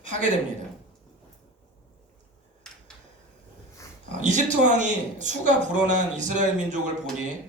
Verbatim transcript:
하게 됩니다. 이집트 왕이 수가 불어난 이스라엘 민족을 보니